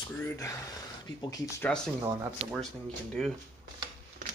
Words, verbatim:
Screwed. People keep stressing though, and that's the worst thing you can do.